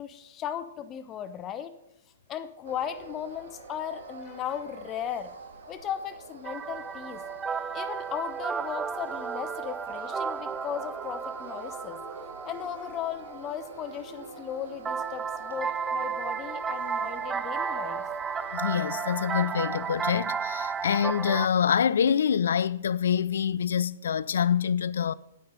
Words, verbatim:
to shout to be heard, right? And quiet moments are now rare, which affects mental peace. Even outdoor walks are less refreshing because of traffic noises. And overall, noise pollution slowly disturbs both my body and mind in daily life. Yes, that's a good way to put it. And uh, I really like the way we, we just uh, jumped into the